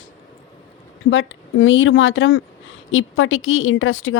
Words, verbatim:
but మీరు మాత్రం ఇప్పటికీ ఇంట్రెస్ట్గా